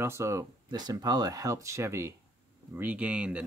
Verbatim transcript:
Also, this Impala helped Chevy regain the